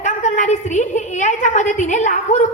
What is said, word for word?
काम करणारी स्त्री ही एआयच्या मदतीने लाखो